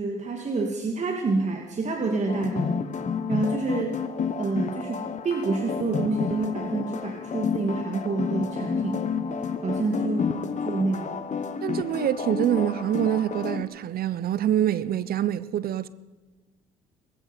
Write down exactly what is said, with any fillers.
就是它是有其他品牌、其他国家的代工，然后就是呃，就是并不是所有东西都是百分之百出自于韩国的产品，好像就就那个。但这不也挺正常的？韩国那才多大点产量啊，然后他们每每家每户都要